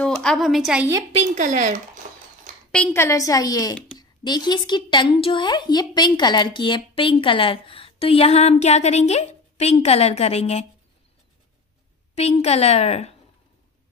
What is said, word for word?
तो अब हमें चाहिए पिंक कलर, पिंक कलर चाहिए। देखिए इसकी टंग जो है ये पिंक कलर की है, पिंक कलर। तो यहाँ हम क्या करेंगे, पिंक कलर करेंगे, पिंक कलर।